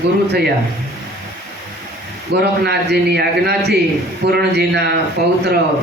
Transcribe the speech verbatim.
ગુરુ થયા. ગોરખનાથજીની આજ્ઞાથી પૂર્ણજીના પૌત્ર